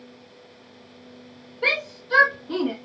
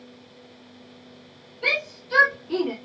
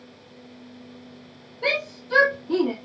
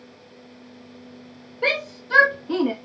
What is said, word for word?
Mister Peanut.